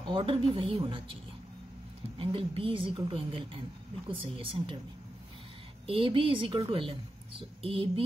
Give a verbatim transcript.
Order भी वही होना चाहिए। Angle B is equal to angle M, बिल्कुल सही है, सेंटर में। A B is equal to L M, so A B